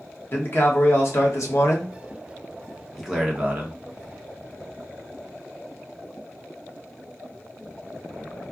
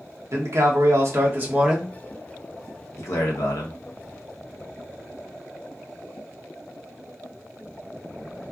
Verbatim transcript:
Didn't the cavalry all start this morning? He glared about him.